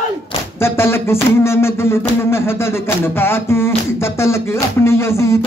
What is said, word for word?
जब तलक सीने में दिल दिल में है धड़कन बाकी, जब तलक अपनी यजीद